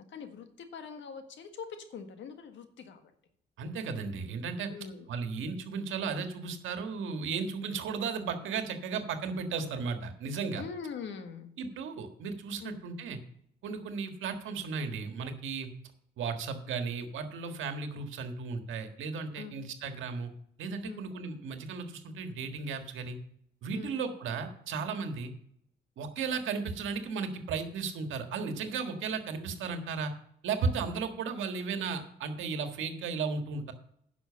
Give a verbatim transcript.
కానీ వృత్తిపరంగా వచ్చేది చూపించుకుంటారు. ఎందుకంటే వృత్తి కాబట్టి. అంతే కదండీ. ఏంటంటే హ్మ్. వాళ్ళు ఏం చూపించాలో అదే చూపిస్తారు. ఏం చూపించకూడదో అది పక్కగా చక్కగా పక్కన పెట్టేస్తారన్నమాట. నిజంగా. హ్మ్. ఇప్పుడు మీరు చూసినట్టుంటే కొన్ని కొన్ని ప్లాట్‌ఫార్మ్స్ ఉన్నాయండి. మనకి వాట్సాప్ గాని, వాటిల్లో ఫ్యామిలీ గ్రూప్స్ అంటూ ఉంటాయి. లేదు అంటే హ్మ్. ఇన్‌స్టాగ్రాము, లేదంటే హ్మ్. కొన్ని కొన్ని మధ్యకాలంలో చూసుకుంటే డేటింగ్ యాప్స్ గాని, హ్మ్. వీటిల్లో కూడా చాలామంది ఒకేలా కనిపించడానికి మనకి ప్రయత్నిస్తూ ఉంటారు. ఆళ్ళు నిజంగా ఒకేలా కనిపిస్తారంటారా? లేపోతే అందులో కూడా వాళ్ళేమైనా అంటే ఇలా ఫేక్‌గా ఇలా ఉంటూ ఉంటారా?